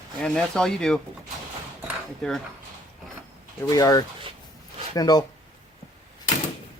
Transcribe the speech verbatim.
And that's all you do. Right there. Here we are. Spindle.